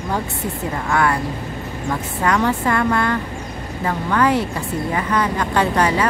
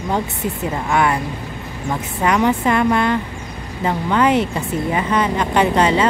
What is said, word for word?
magsisiraan. Magsama-sama ng may kasiyahan at kagalaw